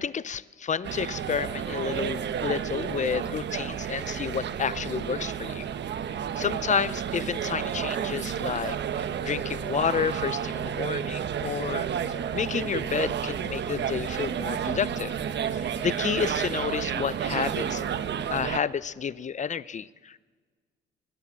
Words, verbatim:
think it's fun to experiment a little, little with routines and see what actually works for you. Sometimes even tiny changes like drinking water first thing in the morning or making your bed can make the day feel more productive. The key is to notice what habits uh, habits give you energy